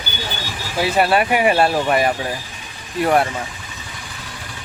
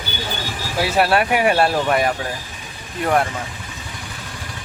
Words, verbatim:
પૈસા નાખે છે લાલો ભાઈ આપણે ક્યુઆરમાં.